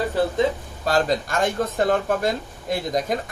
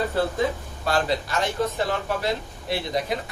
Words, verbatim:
ফেলতে পারবেন। আড়াই গজ সালোয়ার পাবেন, এই যে দেখেন